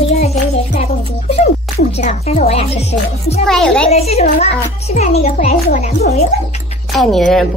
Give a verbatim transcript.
约了谁谁出来蹦迪，不是你怎么知道？但是我俩是室友。你知道后来有的是什么吗？啊，吃饭那个后来是我男朋友。爱你的人不